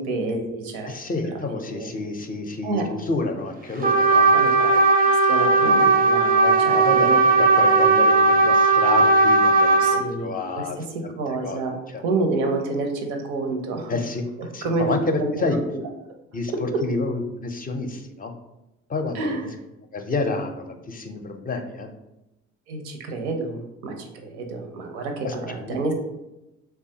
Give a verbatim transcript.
Pesi, Sì, certo, dopo si quindi si si si si eh. usurano anche loro, no? Eh, infatti, stiamo appunto parlando, cioè proprio Per poi guardare incontro a strappi, guardare incontro Sì, a qualsiasi tante cose, cosa, quindi certo. dobbiamo tenerci da conto, Eh sì, eh sì. come No, ma anche perché sai, gli sportivi proprio professionisti, no, poi quando finiscono la carriera hanno tantissimi problemi, eh. Eh, ci credo, ma ci credo, ma guarda che allora il tennis